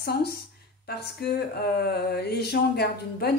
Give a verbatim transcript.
sens parce que euh, les gens gardent une bonne